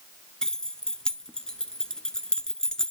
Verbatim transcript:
(no speech)